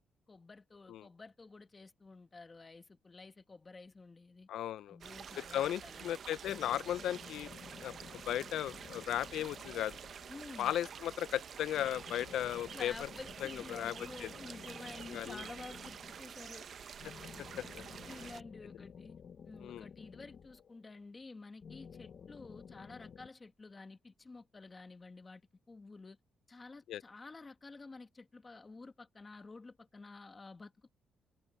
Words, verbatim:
కొబ్బరితో హ్మ్. కొబ్బరితో గూడా చేస్తూ ఉంటారు ఐస్. పుల్లైస్, కొబ్బరైస్ ఉండేది. అవును. మీరు బూడిదలో కలిపి గమనించినట్లయితే నార్మల్ దానికి ఆహ్, బయట ర్యాప్ ఏమి వచ్చేది గాదు. హ్మ్. పాలైస్‌కి మాత్రం ఖచ్చితంగా బయట పేపర్ ర్యాప్ ఖచ్చితంగా ఒక వచ్చేది. ర్యాప్ అవును. వచ్చేది. నిజమే అండి. ఇంగ అన్ని చాలా బాగా గుర్తు చేశారు. ఇలాంటిదొకటి. హ్మ్. హ్మ్. ఒకటి ఇదివరకు చూసుకుంటే అండి, మనకి చెట్లు చాలా రకాల చెట్లు గాని, పిచ్చి మొక్కలు గానివ్వండి, వాటికి పువ్వులు చాలా యెస్. చాలా రకాలుగా మనకి చెట్లు ప ఊరు పక్కన, రోడ్ల పక్కన ఆహ్, బతుకు